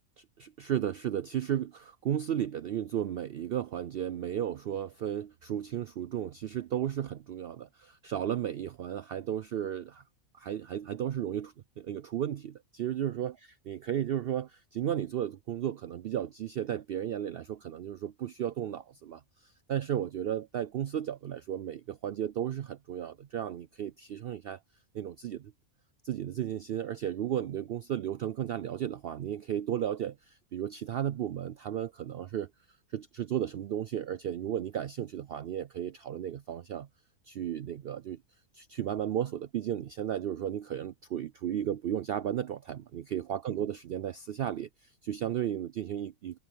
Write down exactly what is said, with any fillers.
是是是的是的，其实公司里边的运作每一个环节没有说分孰轻孰重，其实都是很重要的，少了每一环还都是还还还都是容易出那个出问题的。其实就是说，你可以就是说，尽管你做的工作可能比较机械，在别人眼里来说可能就是说不需要动脑子嘛，但是我觉得在公司角度来说，每一个环节都是很重要的，这样你可以提升一下那种自己的自己的自信心。而且如果你对公司的流程更加了解的话，你也可以多了解，比如其他的部门，他们可能是是是做的什么东西，而且如果你感兴趣的话，你也可以朝着那个方向去那个就去去慢慢摸索的。毕竟你现在就是说你可能处于处于一个不用加班的状态嘛，你可以花更多的时间在私下里去相对应地进行一一